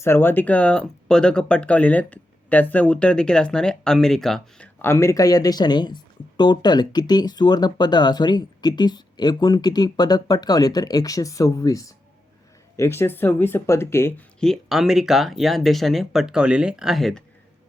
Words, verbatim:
सर्वाधिक पदकं पटकावलेले आहेत त्याचं उत्तर देखील असणार आहे अमेरिका. अमेरिका या देशाने टोटल किती सुवर्ण पद सॉरी किती एकूण किती पदक पटकावले तर एकशे सव्वीस एकशे सव्वीस पदके ही अमेरिका या देशाने पटकावलेले आहेत.